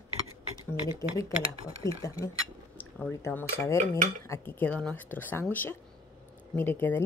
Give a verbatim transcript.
Miren qué ricas las papitas, ¿no? Ahorita vamos a ver, miren, aquí quedó nuestro sándwich. Miren qué delicioso.